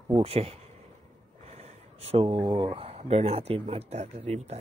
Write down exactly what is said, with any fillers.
Okay. So, doon natin magtatanim tayo.